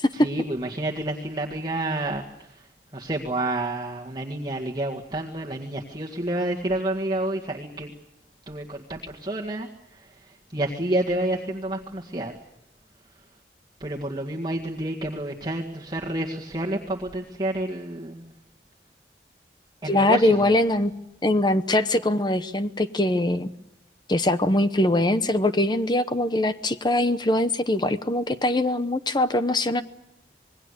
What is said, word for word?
Sí, pues imagínate la, si la pega, no sé, pues a una niña le queda gustando, la niña sí o sí le va a decir a su amiga hoy, sabes que estuve con tal persona, y así ya te vaya haciendo más conocida. Pero por lo mismo ahí tendría que aprovechar de usar redes sociales para potenciar el, el Claro, negocio, igual pues. engan- engancharse como de gente que, que sea como influencer, porque hoy en día como que las chicas influencer igual como que te ayudan mucho a promocionar.